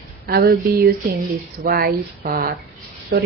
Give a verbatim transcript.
I will be using this white pot